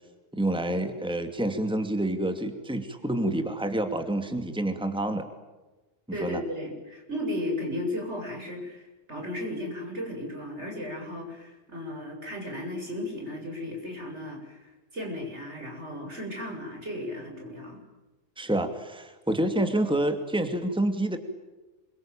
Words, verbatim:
用来呃健身增肌的一个最最初的目的吧，还是要保证身体健健康康的。你说呢？对对对，目的肯定最后还是保证身体健康，这肯定重要的。而且，然后，呃，看起来呢，形体呢，就是也非常的健美啊，然后顺畅啊，这个也很重要。是啊，我觉得健身和健身增肌的